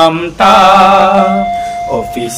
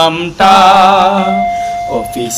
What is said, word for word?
Mta office